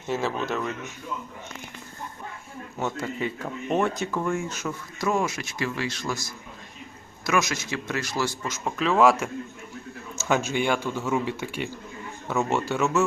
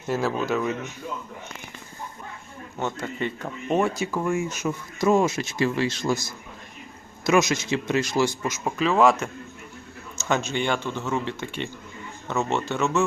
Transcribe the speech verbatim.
І не буде видно. Ось такий капотик вийшов. Трошечки вийшлось. Трошечки прийшлось пошпаклювати. Адже я тут грубі такі роботи робив.